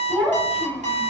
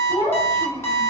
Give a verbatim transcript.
Fortune.